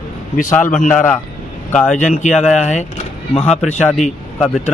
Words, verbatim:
विशाल भंडारा का आयोजन किया गया है। महाप्रसादी का वितरण